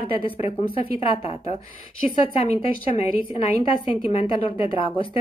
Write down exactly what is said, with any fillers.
despre cum să fii tratată și să-ți amintești ce meriți înaintea sentimentelor de dragoste